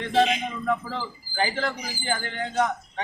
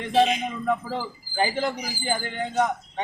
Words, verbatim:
కేసీఆర్ ఉన్నప్పుడు రైతుల గురించి అదేవిధంగా